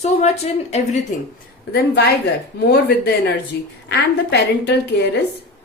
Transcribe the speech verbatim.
so much in everything. Then Vigor, more with the energy, and the parental care is